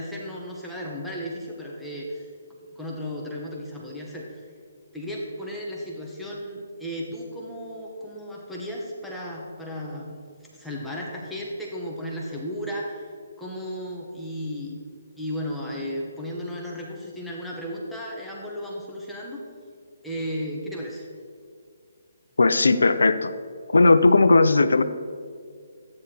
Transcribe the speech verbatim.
hacer, no, no se va a derrumbar el edificio, pero eh, con otro terremoto quizá podría ser. Te quería poner en la situación, eh, ¿tú cómo, cómo actuarías para, para salvar a esta gente? ¿Cómo ponerla segura? ¿Cómo, y, y bueno, eh, poniéndonos en los recursos, si tienen alguna pregunta, eh, ambos lo vamos solucionando. Eh, ¿Qué te parece? Pues sí, perfecto. Bueno, ¿tú cómo conoces el tema?